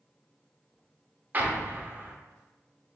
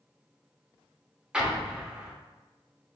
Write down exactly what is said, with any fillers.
(no speech)